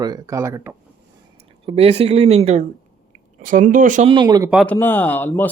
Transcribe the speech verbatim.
காலகட்டம். So basically நீங்கள் சந்தோஷம்னு உங்களுக்கு பார்த்தோன்னா ஆல்மோஸ்ட்